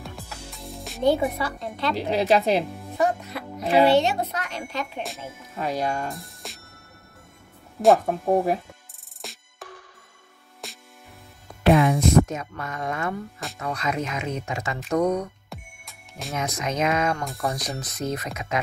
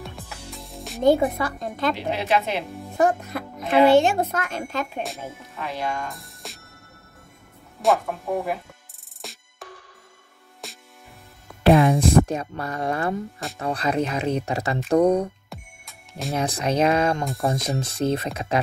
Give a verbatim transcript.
呢個 salt and pepper。睇下先。salt 係咪一個 salt and pepper 嚟㗎？係啊。哇，咁高嘅。Dan setiap malam atau hari-hari tertentu, nyonya saya mengkonsumsi vegetarian.